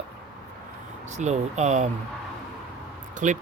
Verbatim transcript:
slow um, clip